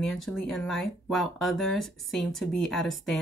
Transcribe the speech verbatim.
financially in life, while others seem to be at a standstill.